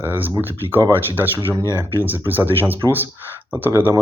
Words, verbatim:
zmultiplikować i dać ludziom nie pięćset plus, a tysiąc plus, no to wiadomo,